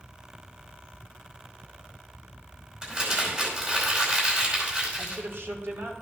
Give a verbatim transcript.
I could have shook him up.